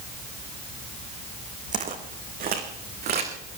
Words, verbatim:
(no speech)